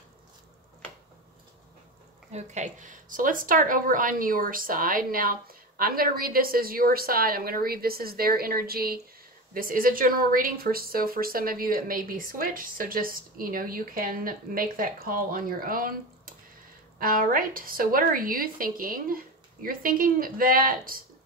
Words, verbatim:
Okay, so let's start over on your side. Now, I'm going to read this as your side. I'm going to read this as their energy. This is a general reading, for so for some of you it may be switched. So just, you know, you can make that call on your own. All right, so what are you thinking? You're thinking that